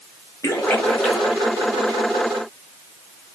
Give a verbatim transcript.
(no speech)